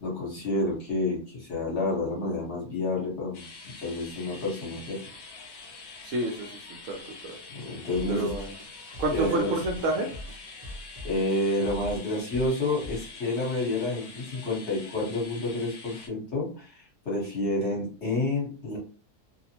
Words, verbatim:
No considero que, que sea la verdad la manera más viable para muchas veces una persona hacer. Sí, eso sí, total, total. Entonces, pero, ¿cuánto fue el porcentaje? Eh, lo más gracioso es que la mayoría de la gente, cincuenta y cuatro punto tres por ciento, prefieren en